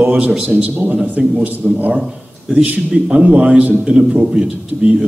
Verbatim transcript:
laws are sensible, and I think most of them are, that they should be unwise and inappropriate to be